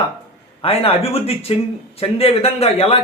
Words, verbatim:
ఆయన అభివృద్ధి చెందే విధంగా ఎలా